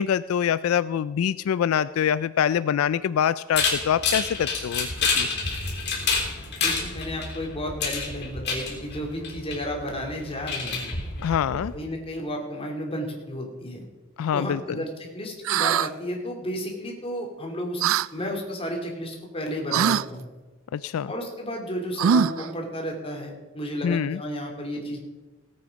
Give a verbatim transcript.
करते हो या फिर आप बीच में बनाते हो या फिर पहले बनाने के बाद स्टार्ट करते हो? आप कैसे करते हो उसको चीज़? देखिए, मैंने आपको एक बहुत प्यारी सी बात बताई थी कि जो भी चीज़ अगर आप बनाने जा रहे हैं, तो हाँ। कहीं न कहीं वो आपके माइंड में बन चुकी होती है। तो हाँ, हाँ, बिल्कुल। अगर चेकलिस्ट की बात आती है तो बेसिकली तो हम लोग उस मैं उसका सारी चेकलिस्ट को पहले ही बना लेता हूँ। अच्छा। और उसके बाद जो-जो सामान कम पड़ता रहता है, मुझे लगा कि हुँ। हाँ, यहाँ पर ये चीज़